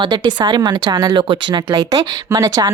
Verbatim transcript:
మొదటిసారి మన ఛానల్లోకి వచ్చినట్లయితే మన ఛానల్